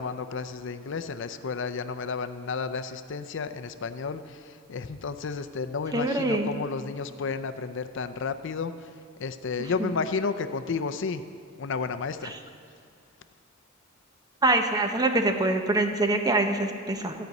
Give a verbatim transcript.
tomando clases de inglés. En la escuela ya no me daban nada de asistencia en español, entonces este, no me imagino cómo los niños pueden aprender tan rápido. Este, yo me imagino que contigo sí, una buena maestra. Ay, se hace lo que se puede, pero en serio que a veces es pesado.